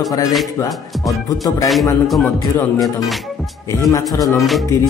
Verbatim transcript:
କରାଯାଇଥିବା ଅଦ୍ଭୁତ ପ୍ରାଣୀ ମାନଙ୍କ ମଧ୍ୟରୁ ଅନ୍ୟତମ। ଏହି ମାଛର ଲମ୍ବ ତିରିଶ